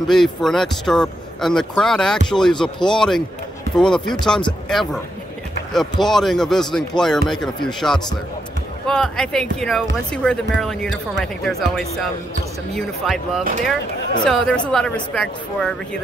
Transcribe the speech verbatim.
beef for an ex-Terp, and the crowd actually is applauding for one of the few times ever applauding a visiting player making a few shots there. Well, I think, you know, once you wear the Maryland uniform, I think there's always some some unified love there. Yeah. So there was a lot of respect for Ricky